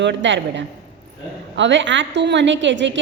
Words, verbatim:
જોરદાર બેટા. હવે આ તું મને કહેજે કે